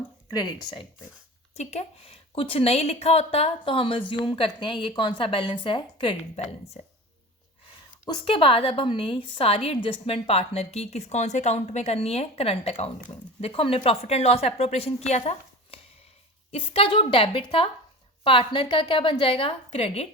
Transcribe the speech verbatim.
Credit side पे, ठीक है। कुछ नहीं लिखा होता तो हम अज्यूम करते हैं ये कौन सा बैलेंस है, क्रेडिट बैलेंस है। उसके बाद अब हमने सारी एडजस्टमेंट पार्टनर की किस कौन से अकाउंट में करनी है, करंट अकाउंट में। देखो हमने प्रॉफिट एंड लॉस एप्रोप्रिएशन किया था, इसका जो डेबिट था पार्टनर का क्या बन जाएगा, क्रेडिट,